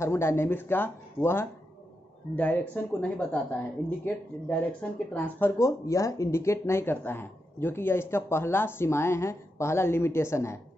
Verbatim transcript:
Thermodynamics का, वह direction को नहीं बताता है, इंडिकेट डायरेक्शन के ट्रांसफ़र को यह इंडिकेट नहीं करता है, जो कि यह इसका पहला सीमाएं हैं, पहला लिमिटेशन है।